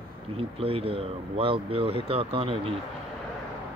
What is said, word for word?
He played a Wild Bill Hickok on it. He